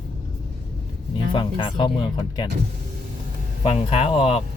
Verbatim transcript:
นี่ฝั่งขาเข้าเมืองขอนแก่นฝั่งขาออก